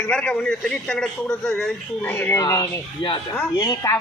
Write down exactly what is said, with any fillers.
बरं का म्हणजे तरी तंगड्यात तुकडं